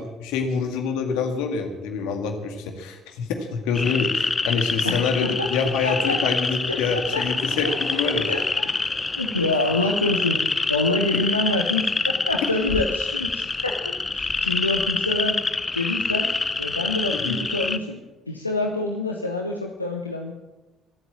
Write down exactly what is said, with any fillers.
Şey vuruculuğu da biraz zor ya. Ne bileyim Allah korusun. Allah korusun. Hani şimdi senaryo ya hayatını kaybedip ya şey yetişecek gibi var ya. Ya Allah korusun. Vallahi elimden verdim. Öyle. Şimdi o bilgisayar dedikler. Ben de var. Bilgisayar olduğunda senaryo çok daha ön planda.